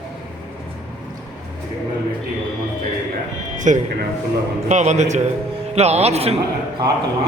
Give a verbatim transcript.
வெட்டி வருமானம் தெரியல. சரி, ஃபுல்லாக வந்து ஆ வந்துச்சு. இல்லை ஆப்ஷன் காட்டலாம்.